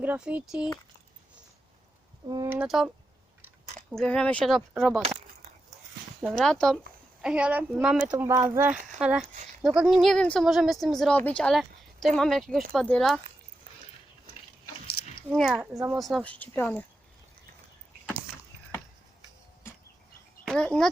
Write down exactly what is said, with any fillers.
graffiti. No to bierzemy się do roboty. Dobra, to ale mamy tą bazę, ale dokładnie nie wiem, co możemy z tym zrobić, ale tutaj mamy jakiegoś padyla. Nie, za mocno przyczepiony. Ale na,